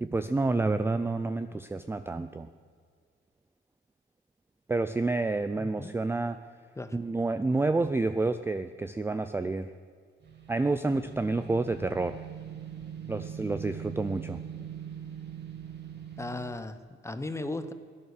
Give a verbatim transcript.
Y pues no, la verdad no, no me entusiasma tanto. Pero sí me, me emociona nue- nuevos videojuegos que, que sí van a salir. A mí me gustan mucho también los juegos de terror. Los, los disfruto mucho. Ah, a mí me gusta